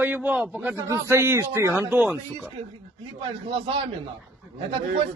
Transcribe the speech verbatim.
Воевал, пока ты тут стоишь, ты, гондон, сука. Клипаешь глазами, нахуй. Это твой